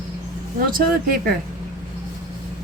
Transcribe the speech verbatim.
No toilet paper.